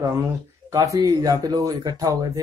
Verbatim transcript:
हम काफी यहाँ पे लोग इकट्ठा हो गए थे।